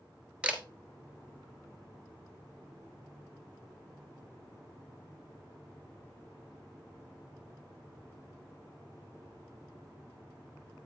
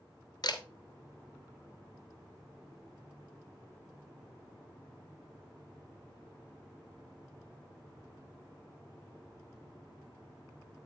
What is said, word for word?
(no speech)